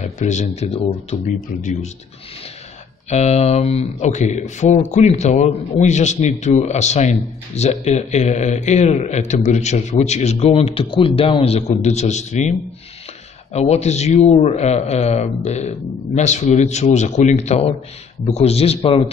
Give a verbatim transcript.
presented or to be produced. Um, okay, for cooling tower, we just need to assign the uh, air temperature, which is going to cool down the condenser stream. Uh, what is your uh, uh, mass flow rate through the cooling tower? Because this parameter